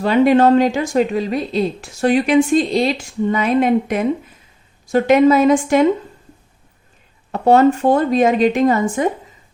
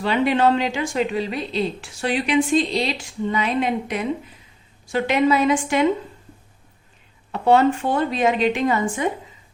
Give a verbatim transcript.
one denominator, so it will be eight. So you can see eight, nine and ten. So ten minus ten upon four, we are getting answer